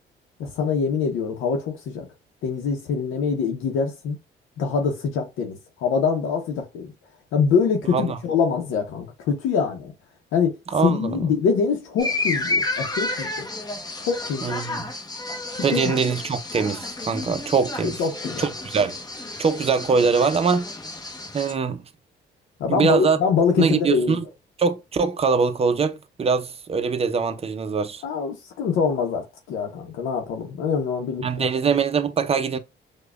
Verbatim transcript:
Ya sana yemin ediyorum hava çok sıcak. Denize serinlemeye de gidersin. Daha da sıcak deniz. Havadan daha sıcak deniz. Ya böyle kötü bir şey Allah. olamaz ya kanka. Kötü yani. Yani Allah Allah. serin ve deniz çok tuzlu. Aşırı tuzlu. Çok tuzlu. Hmm. Fethiye'nin denizi çok temiz kanka. Çok temiz. Çok tuzlu. Çok güzel. Çok güzel koyları var ama hmm, Ya ben biraz balık daha ben ne Balıkesir'de gidiyorsunuz. Çok çok kalabalık olacak. Biraz öyle bir dezavantajınız var. Aa, sıkıntı olmaz artık ya kanka. Ne yapalım? Önemli olan Yani birlikte. denize menize mutlaka gidin.